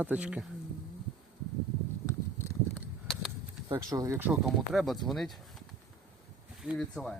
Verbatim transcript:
Угу. Так що, якщо кому треба, дзвонить і відсилаємо.